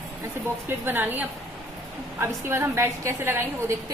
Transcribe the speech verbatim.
ऐसे box plate बनानी है। अब इसके बाद हम बेल्ट कैसे लगाएंगे वो देखते हैं।